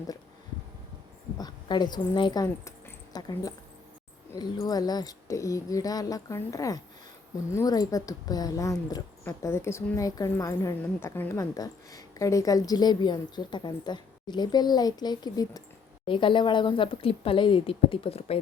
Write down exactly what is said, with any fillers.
ಅಂದರು. ಬಾ ಕಡೆ ಸುಮ್ಮನೆ ಅಂತ ತಗೊಂಡ್ಲ. ಎಲ್ಲೂ ಅಲ್ಲ ಅಷ್ಟೇ, ಈ ಗಿಡ ಎಲ್ಲ ಕಂಡ್ರೆ ಮುನ್ನೂರೈವತ್ತು ರೂಪಾಯಿ ಅಲ್ಲ ಅಂದರು. ಮತ್ತು ಅದಕ್ಕೆ ಸುಮ್ಮನೆ ಇಕ್ಕೊಂಡು ಮಾವಿನ ಹಣ್ಣನ್ನು ತಗೊಂಡು ಬಂತ. ಕಡೆಗಲ್ಲಿ ಜಿಲೇಬಿ ಅಂಚೂರು ತಗೊಂತ. ಜಿಲೇಬಿ ಎಲ್ಲ ಲೈಕ್ ಲೈಕ್ ಇದ್ದಿತ್ತು. ಈಗಲ್ಲೇ ಒಳಗೆ ಒಂದು ಸ್ವಲ್ಪ ಕ್ಲಿಪ್ಪಲ್ಲೇ ಇದ್ದಿತ್ತು ಇಪ್ಪತ್ತು ಇಪ್ಪತ್ತು ರೂಪಾಯಿ.